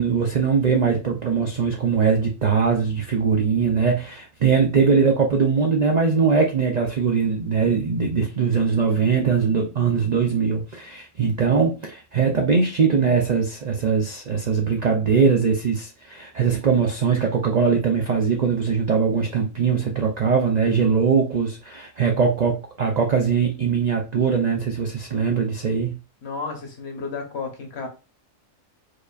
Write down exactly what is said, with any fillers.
Você não vê mais pro- promoções como essa de tazos, de figurinha, né? Tem- Teve ali da Copa do Mundo, né? Mas não é que nem aquelas figurinhas, né? de- de- dos anos noventa, anos, do- anos dois mil. Então, é, tá bem extinto, né? Essas, essas, essas brincadeiras, esses, essas promoções que a Coca-Cola ali também fazia, quando você juntava algumas tampinhas, você trocava, né? Geloucos, é, co- co- a Cocazinha em miniatura, né? Não sei se você se lembra disso aí. Nossa, você me lembrou da Coca, hein, cara?